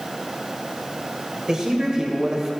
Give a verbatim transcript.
The Hebrew people were the